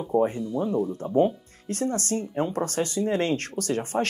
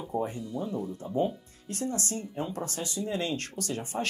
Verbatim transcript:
ocorre no anodo, tá bom? E sendo assim, é um processo inerente, ou seja, faz